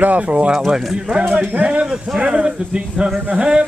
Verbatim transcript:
Off for a while, wasn't it?